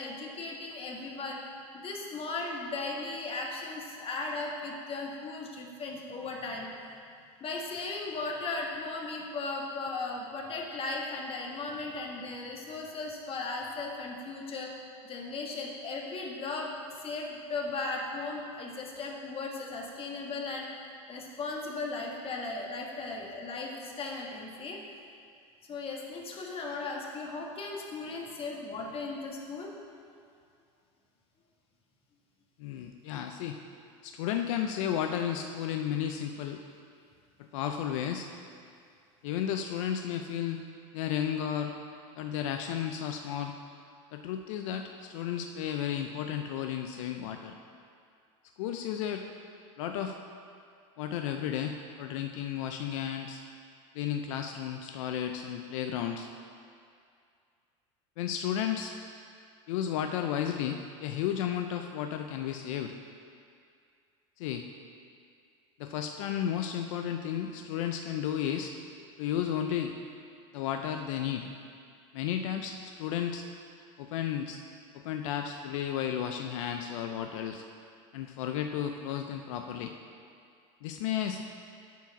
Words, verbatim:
educating everyone. These small daily actions add up with a huge difference over time. By saving water at home, we protect life and the environment and the resources for ourselves and future generations. Every drop saved at home is a step towards a sustainable and responsible lifestyle, lifestyle, lifestyle I can say. So yes, next question I want to ask you, how can students save water in the school? Hmm, yeah, see, student can save water in school in many simple but powerful ways. Even the students may feel they are young or that their actions are small. The truth is that students play a very important role in saving water. Schools use a lot of water every day for drinking, washing hands, cleaning classrooms, toilets, and playgrounds. When students use water wisely, a huge amount of water can be saved. See, the first and most important thing students can do is to use only the water they need. Many times, students open, open taps fully while washing hands or bottles and forget to close them properly. This may